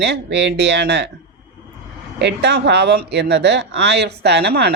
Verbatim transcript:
വേണ്ടിയാണ്. എട്ടാം ഭാവം എന്നത് ആയുർസ്ഥാനമാണ്.